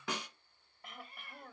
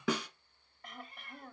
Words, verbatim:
(no speech)